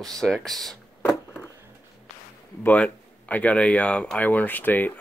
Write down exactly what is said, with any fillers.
six, but I got a uh, Iowa Interstate